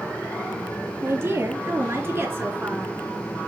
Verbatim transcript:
My dear, how am I to get so far?